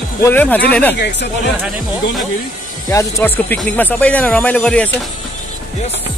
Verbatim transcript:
बोलेर पनि खान्छन् हैन आज चर्चको पिकनिकमा सबैजना रमाइलो गरिरहेछ